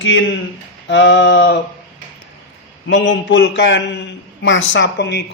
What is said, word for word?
mungkin uh, mengumpulkan massa pengikut